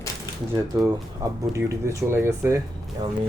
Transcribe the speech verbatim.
যেহেতু আব্বু ডিউটিতে চলে গেছে, আমি